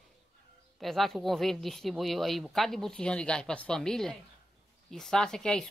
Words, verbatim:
Apesar que o governo distribuiu aí um bocado de botijão de gás para as famílias. É. E Sácia, que é a